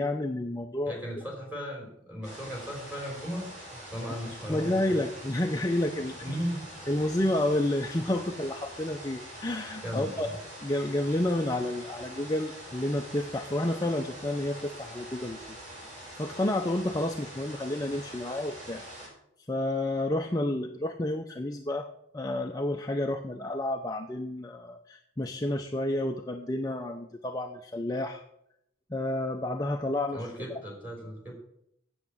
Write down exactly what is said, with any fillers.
يعني من الموضوع. هي كانت فاتحه فعلا، المكتبه كانت فاتحه فعلا الجمعه، فما عنديش ما جاي لك ما جاي لك المصيبه او الموقف اللي حطينا فيه. هو جاب جاب لنا من على على جوجل لنا بتفتح، واحنا فعلا شفنا ان هي بتفتح على جوجل. فاقتنعت وقلت خلاص مش مهم، خلينا نمشي معاه وبتاع. فروحنا ال... رحنا يوم الخميس بقى. آه، اول حاجه رحنا القلعه، بعدين آه، مشينا شويه واتغدينا عند طبعا الفلاح. آه، بعدها طلعنا هو شويه. الكبده بتاعت الكبده